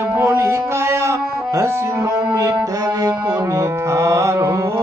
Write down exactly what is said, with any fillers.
बोनी काया हसलो मीटर कोनी थारो।